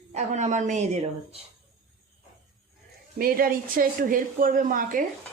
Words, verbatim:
এখন আমার মেয়েদেরও হচ্ছে। মেয়েটার ইচ্ছা একটু হেল্প করবে মাকে,